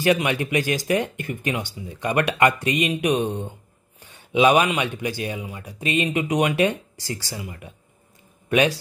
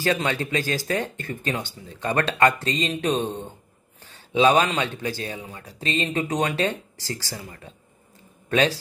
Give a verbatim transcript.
చేత మల్టిప్లై చేస్తే ఈ ఫిఫ్టీన్ వస్తుంది. కాబట్టి ఆ త్రీ ఇంటూ లెవెన్ మల్టిప్లై చేయాలన్నమాట. త్రీ ఇంటూ టూ అంటే సిక్స్ అనమాట. ప్లస్